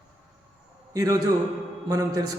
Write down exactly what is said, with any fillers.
ఈరోజు మనం తెలుసు